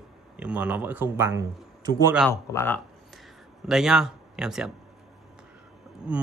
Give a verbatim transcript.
nhưng mà nó vẫn không bằng Trung Quốc đâu các bạn ạ. Đây nhá, em sẽ